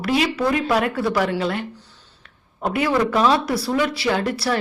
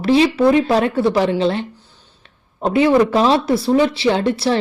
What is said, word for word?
அப்படியே பொறி பறக்குது பாருங்களேன். அப்படியே ஒரு காத்து சுழற்சி அடிச்சா